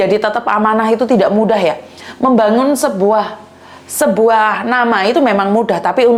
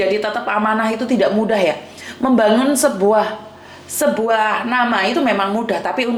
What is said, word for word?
Jadi tetap amanah itu tidak mudah ya. Membangun sebuah sebuah nama itu memang mudah, tapi